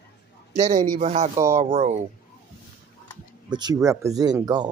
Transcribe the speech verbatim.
That ain't even how God roll. But you represent God.